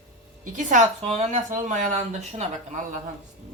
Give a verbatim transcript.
iki saat sonra nasıl mayalandı şuna bakın Allah'ım.